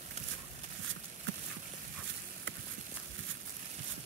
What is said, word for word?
(no speech)